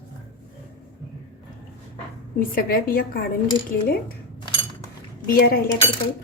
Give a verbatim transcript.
मी सगळ्या बिया काढून घेतलेल्या आहेत. बिया राहिल्या तर काही